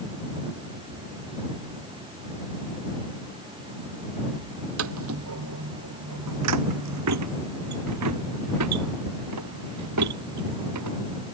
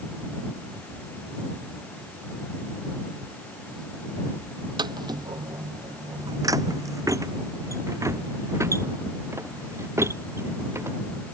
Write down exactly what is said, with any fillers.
(no speech)